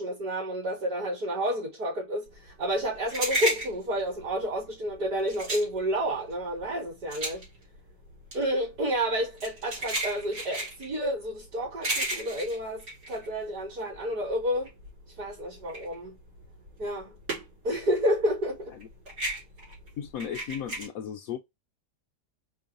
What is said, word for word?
geschmissen haben und dass er dann halt schon nach Hause getorkelt ist. Aber ich habe erstmal geguckt, bevor ich aus dem Auto ausgestiegen, ob der da nicht noch irgendwo lauert. Ne? Man weiß es ja nicht. Ja, aber ich, also ich erziehe so Stalker-Typen oder irgendwas tatsächlich anscheinend an oder irre. Ich weiß nicht warum. Ja. Muss man echt niemanden, also so